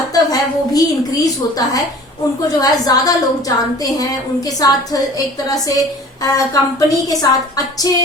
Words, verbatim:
तब है वो भी इंक्रीज होता है। उनको जो है ज्यादा लोग जानते हैं, उनके साथ एक तरह से कंपनी के साथ अच्छे